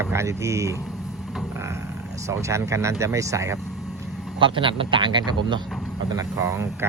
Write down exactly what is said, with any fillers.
การอยู่ที่สองชั้นคันนั้นจะไม่ใส่ครับความถนัดมันต่างกันครับผมเนาะความถนัดของการ